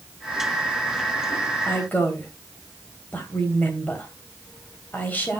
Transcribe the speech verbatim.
I go, but remember, I shall